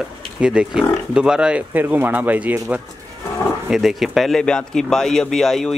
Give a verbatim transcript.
ये देखिए दोबारा फिर घुमाना भाई जी एक बार। ये देखिए पहले ब्यात की बाई अभी आई हुई